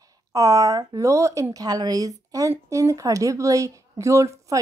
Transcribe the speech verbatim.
are low in calories and incredibly good for